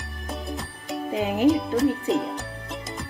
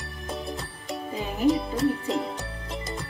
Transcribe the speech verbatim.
തേങ്ങ ഇട്ട് മിക്സ് ചെയ്യാം.